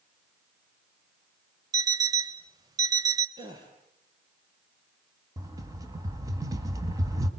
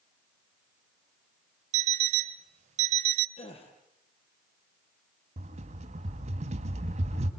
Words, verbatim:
(no speech)